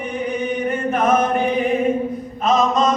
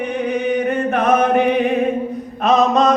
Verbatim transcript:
আমার